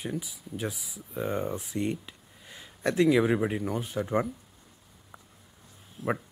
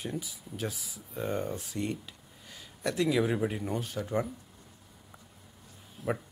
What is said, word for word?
Just uh, see it. I think everybody knows that one, but